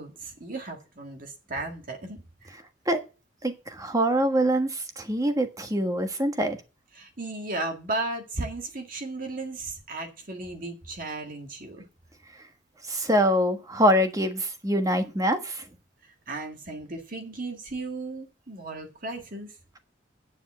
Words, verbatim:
You have to understand that. But like horror villains stay with you, isn't it? Yeah, but science fiction villains actually they challenge you. So horror gives you nightmares? And scientific gives you moral crisis.